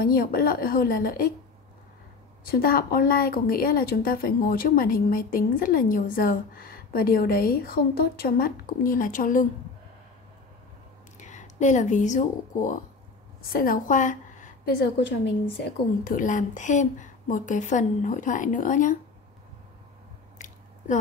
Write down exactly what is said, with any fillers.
có nhiều bất lợi hơn là lợi ích. Chúng ta học online có nghĩa là chúng ta phải ngồi trước màn hình máy tính rất là nhiều giờ, và điều đấy không tốt cho mắt cũng như là cho lưng. Đây là ví dụ của sách giáo khoa. Bây giờ cô trò mình sẽ cùng thử làm thêm một cái phần hội thoại nữa nhé.